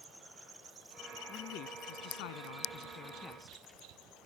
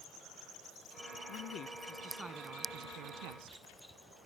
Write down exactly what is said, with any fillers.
One leaf was decided on as a fair test.